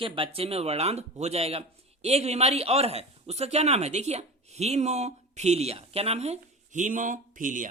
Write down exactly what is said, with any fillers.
के बच्चे में वर्णांध हो जाएगा। एक बीमारी और है, उसका क्या नाम है, देखिए हीमोफीलिया। क्या नाम है, हीमोफीलिया।